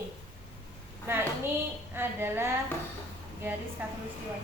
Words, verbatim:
Nah, ini adalah garis khatulistiwa.